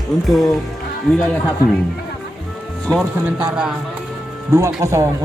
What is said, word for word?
untuk wilayah satu. Skor sementara dua kosong